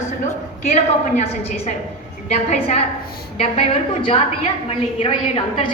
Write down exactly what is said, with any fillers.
కీలకోపన్యాసం చేశారు. డెబ్బై శా డెబ్బై వరకు జాతీయ, మళ్ళీ ఇరవై ఏడు అంతర్జాతీయ